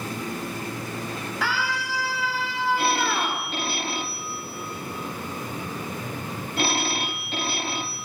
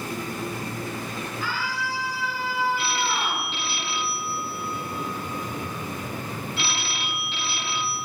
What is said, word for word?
(no speech)